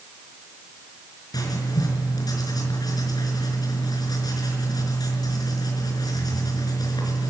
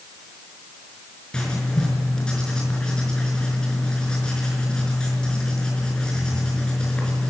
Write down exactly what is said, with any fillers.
(no speech)